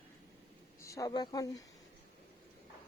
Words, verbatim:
সব এখন